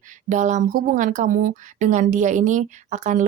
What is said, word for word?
dalam hubungan kamu dengan dia ini akan